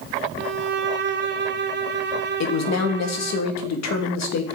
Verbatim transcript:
It was now necessary to determine the state